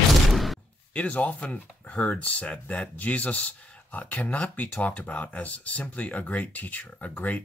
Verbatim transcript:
It is often heard said that Jesus uh, cannot be talked about as simply a great teacher, a great